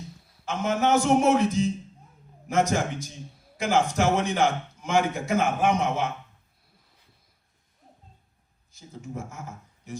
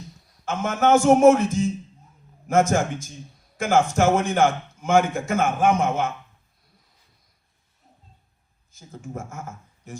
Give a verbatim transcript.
amma na zo maulidi na ci abinci kana fita wani na marika kana ramawa shi ka duba a'a yanzu